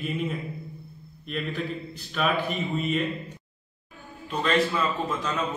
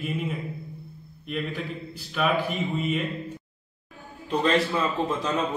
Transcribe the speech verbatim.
Gaming है ये अभी तक स्टार्ट ही हुई है। तो गाइस मैं आपको बताना